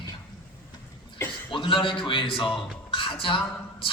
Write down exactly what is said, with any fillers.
오늘날의 교회에서 가장